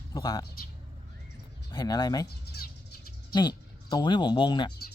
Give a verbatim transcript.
ลูกค้าเห็นอะไรไหมนี่ตรงที่ผมวงเนี่ย